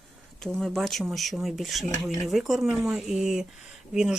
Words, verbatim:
то ми бачимо, що ми більше його і не викормимо, і він